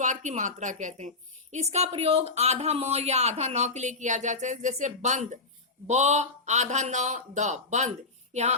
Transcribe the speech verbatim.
अनुस्वार की मात्रा कहते हैं। इसका प्रयोग आधा म या आधा न के लिए किया जाता है, जैसे बंद, ब आधा न द, बंद। यहाँ